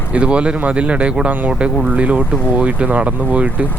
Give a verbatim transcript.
ഇതുപോലൊരു മതിലിനിടയിൽ കൂടെ അങ്ങോട്ടേക്ക് ഉള്ളിലോട്ട് പോയിട്ട് നടന്നു പോയിട്ട്